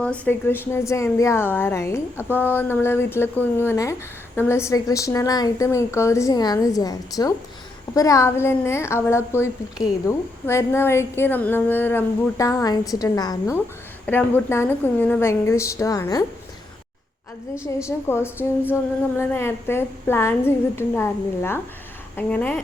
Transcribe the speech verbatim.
ശ്രീകൃഷ്ണ ജയന്തി ആവാറായി. അപ്പോൾ നമ്മൾ വീട്ടിലെ കുഞ്ഞുവിനെ നമ്മൾ ശ്രീകൃഷ്ണനായിട്ട് മേക്ക് ഓവർ ചെയ്യാമെന്ന് വിചാരിച്ചു. അപ്പോൾ രാവിലെ തന്നെ അവളെ പോയി പിക്ക് ചെയ്തു. വരുന്ന വഴിക്ക് നമ്മൾ റംബൂട്ടാൻ വാങ്ങിച്ചിട്ടുണ്ടായിരുന്നു. റംബൂട്ടാൻ കുഞ്ഞിന് ഭയങ്കര ഇഷ്ടമാണ്. അതിനുശേഷം കോസ്റ്റ്യൂംസ് ഒന്നും നമ്മൾ നേരത്തെ പ്ലാൻ ചെയ്തിട്ടുണ്ടായിരുന്നില്ല. അങ്ങനെ